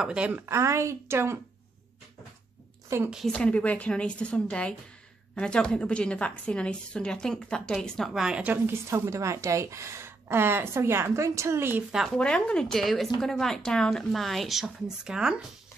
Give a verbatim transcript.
with him. I don't think he's going to be working on Easter Sunday, and I don't think they'll be doing the vaccine on Easter Sunday. I think that date's not right. I don't think he's told me the right date. Uh, so yeah, I'm going to leave that. But what I am going to do is I'm going to write down my shop and scan.